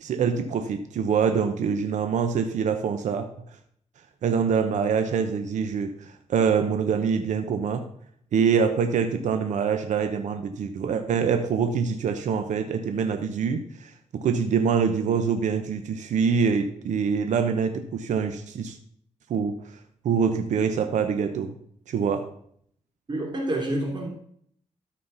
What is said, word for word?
c'est elle qui profite, tu vois. Donc, euh, généralement, ces filles-là font ça. Elles entrent dans le mariage, elles exigent euh, monogamie et bien commun. Et après quelques temps de mariage, là, elles demandent le divorce. Elles, elles- elles provoquent une situation, en fait. Elles te mènent à visu pour que tu demandes le divorce ou bien tu, tu fuis. Et, et là, maintenant, elles te poursuivent en justice pour, pour récupérer sa part de gâteau. Tu vois. Oui, ok, t'as- j'ai ton point